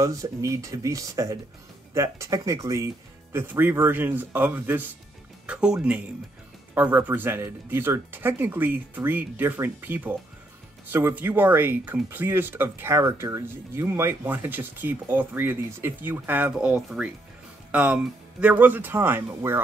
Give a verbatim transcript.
does need to be said that technically the three versions of this code name are represented. These are technically three different people. So if you are a completist of characters, you might want to just keep all three of these if you have all three. Um, there was a time where